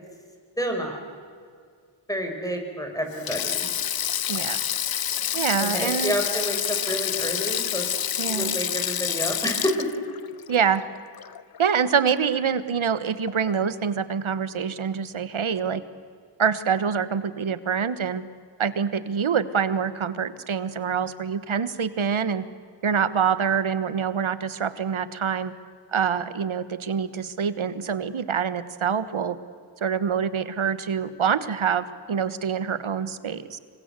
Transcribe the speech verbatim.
it's still not very big for everybody. Yeah. Yeah. And, and she also wakes up really early, so yeah. she would wake everybody up. yeah. Yeah, and so maybe even, you know, if you bring those things up in conversation, just say, hey, like, our schedules are completely different, and I think that you would find more comfort staying somewhere else where you can sleep in and you're not bothered, and we're, you know, we're not disrupting that time, uh, you know, that you need to sleep in. So maybe that in itself will sort of motivate her to want to have, you know, stay in her own space.